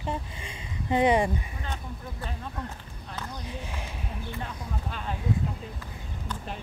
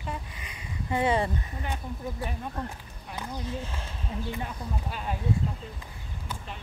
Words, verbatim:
Ayan. Wala akong problema kung ano, hindi, hindi na ako mag-aayos kasi hindi tayo